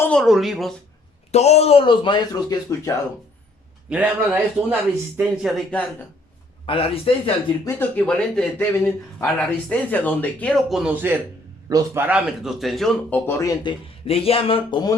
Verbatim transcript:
todos los libros, todos los maestros que he escuchado, y le hablan a esto una resistencia de carga. A la resistencia, al circuito equivalente de Thevenin, a la resistencia donde quiero conocer los parámetros, tensión o corriente, le llaman como una